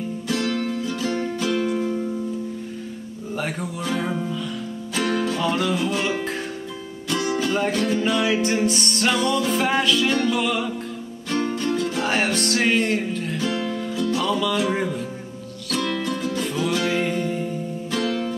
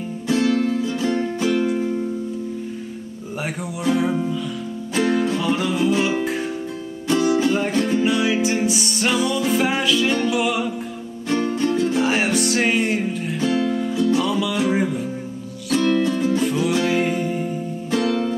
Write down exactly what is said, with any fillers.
Like a worm on a hook, like a knight in some old-fashioned book. I have saved all my ribbons